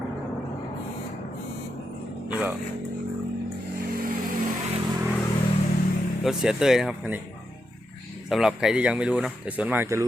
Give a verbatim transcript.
นี่ก็รถเสียเต้ยนะครับคันนี้สำหรับใครที่ยังไม่รู้เนาะแต่ส่วนมากจะรู้